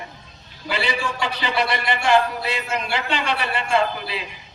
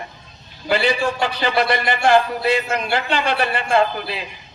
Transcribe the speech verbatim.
भले तो पक्ष बदलण्याचा असू दे, संघटना बदलण्याचा असू दे,